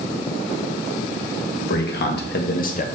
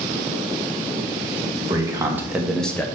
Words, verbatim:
Free content and aesthetic.